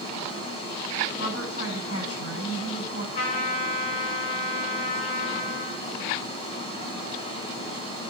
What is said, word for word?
Robert tried to catch her. You need to